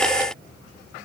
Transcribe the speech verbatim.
(no speech)